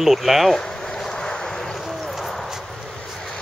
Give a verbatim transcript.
หลุดแล้ว